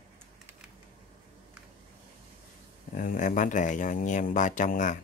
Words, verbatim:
Em bán rẻ cho anh em ba trăm ngàn.